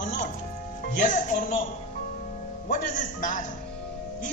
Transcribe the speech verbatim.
or not? Yes or no? What does this matter?